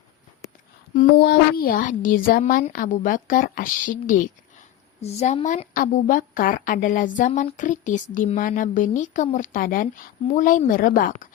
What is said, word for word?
Muawiyah di zaman Abu Bakar Ash-Shiddiq. Zaman Abu Bakar adalah zaman kritis di mana benih kemurtadan mulai merebak.